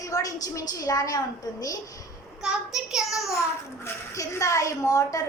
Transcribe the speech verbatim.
ఇది కూడా ఇంచుమించు ఇలానే ఉంటుంది, కాకపోతే కింద మోటార్ కింద ఈ మోటార్